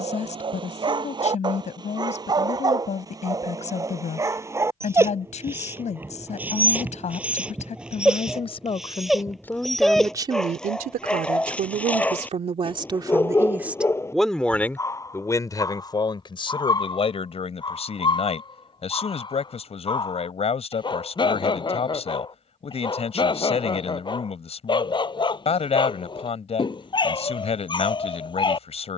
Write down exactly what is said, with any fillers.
possessed but a single chimney that rose but little above the apex of the roof, and had two slates set on the top to protect the rising smoke from being blown down the chimney into the cottage when the wind was from the west or from the east. One morning, the wind having fallen considerably lighter during the preceding night, as soon as breakfast was over I roused up our square-headed topsail, with the intention of setting it in the room of the small one, got it out and upon deck, and soon had it mounted and ready for service.